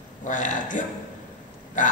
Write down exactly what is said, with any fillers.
ngoài kiếp